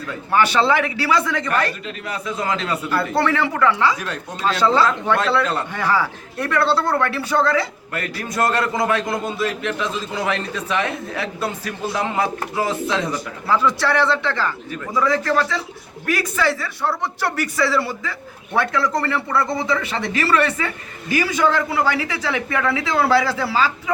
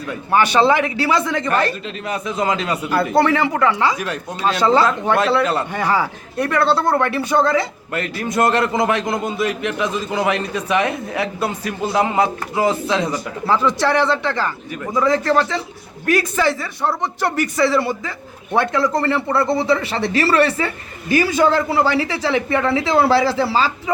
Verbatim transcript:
ভাই মাশাআল্লাহ এটা কি ডিম আছে নাকি ভাই দুটো ডিম আছে জমা ডিম আছে দুটোই কমিনিয়াম পুটার না জি ভাই মাশাআল্লাহ হোয়াইট কালার হ্যাঁ হ্যাঁ এই পেয়ারটা কত বড় ভাই ডিম সহকারে ভাই ডিম সহকারে কোন ভাই কোন বন্ধু এই পেয়ারটা যদি কোন ভাই নিতে চায় একদম সিম্পল দাম মাত্র চার হাজার টাকা মাত্র চার হাজার টাকা বন্ধুরা দেখতে পাচ্ছেন বিগ সাইজের সর্বোচ্চ বিগ সাইজের মধ্যে হোয়াইট কালার কমিনিয়াম পুটার কবুতরের সাথে ডিম রয়েছে ডিম সহকারে কোন ভাই নিতে চাইলে পেয়ারটা নিতে পারেন ভাইয়ের কাছে মাত্র